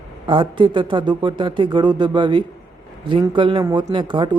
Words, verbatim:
હાથથી તથા દુપટ્ટાથી ગળું દબાવી રિંકલને મોતને ઘાટ